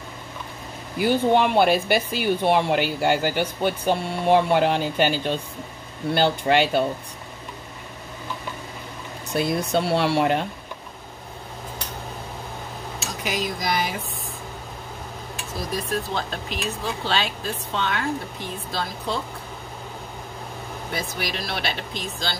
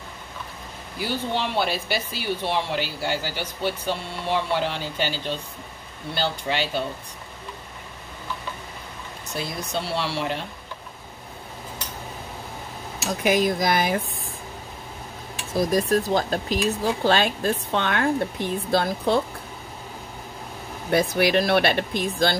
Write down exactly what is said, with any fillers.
Use warm water. It's best to use warm water, you guys. I just put some warm water on it and it just melts right out. So use some warm water. Okay, you guys. So this is what the peas look like this far. The peas done cook. Best way to know that the peas done